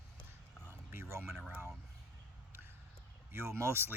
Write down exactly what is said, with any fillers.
um, be roaming around. You'll mostly